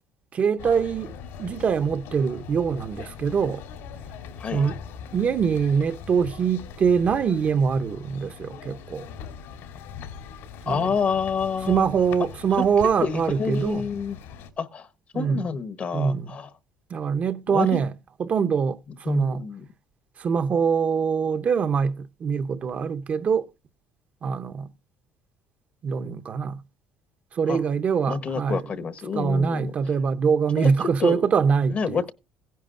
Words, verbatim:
携帯自体は持ってるようなんですけど、そのはいはい。家にネットを引いてない家もあるんですよ、結構。あのスマあ、ホ、あ、スマホそれ結構意はあるけど、外、あ、そうなうん、んだ。うん。だからネットは割、ね、ほとんどうそのん、スマホではまあ見ることはあるけど、あの、どういうのかな。それ以あ、外では、なんとなくはい、わかります。う使わない。ん。例えば動画を見るとかそういうこちょっと、とはないっね、わていう。